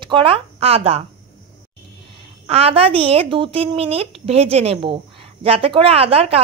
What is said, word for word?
করা আদা আদা দিয়ে দু তিন মিনিট ভেজে নেব যাতে করে আদার